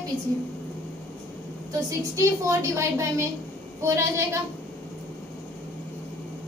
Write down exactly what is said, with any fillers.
पीछे, तो sixty four divide by में फोर आ जाएगा।